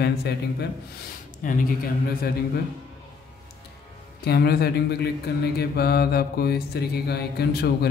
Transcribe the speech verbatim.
Pen setting पर, यानी कि कैमरा सेटिंग पर। कैमरा सेटिंग पर क्लिक करने के बाद आपको इस तरीके का आइकन शो कर